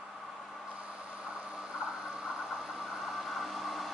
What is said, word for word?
(no speech)